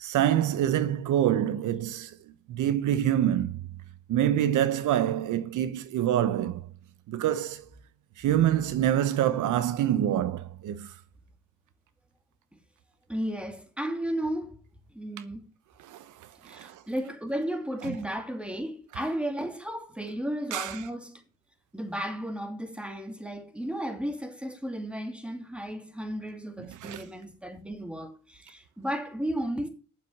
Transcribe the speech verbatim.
Science isn't cold, it's deeply human. Maybe that's why it keeps evolving. Because humans never stop asking what if. Yes, and you know, mm, like when you put it that way, I realize how failure is almost the backbone of the science. Like, you know, every successful invention hides hundreds of experiments that didn't work, but we only